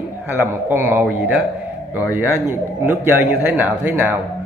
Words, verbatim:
hay là một con mồi gì đó, rồi á, nước chơi như thế nào thế nào